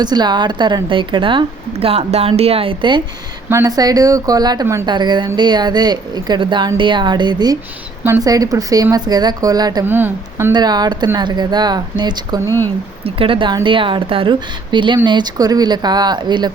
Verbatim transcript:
రోజులు ఆడతారంట ఇక్కడ దాండియా. అయితే మన సైడు కోలాటం అంటారు కదండి, అదే ఇక్కడ దాండియా ఆడేది. మన సైడ్ ఇప్పుడు ఫేమస్ కదా కోలాటము, అందరూ ఆడుతున్నారు కదా నేర్చుకొని. ఇక్కడ దాండియా ఆడతారు. వీళ్ళేం నేర్చుకోరు, వీళ్ళకి వీళ్ళ